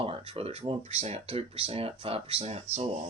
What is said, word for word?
tolerance, whether it's one percent, two percent, five percent, so on.